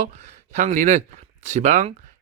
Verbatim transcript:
향리는 지방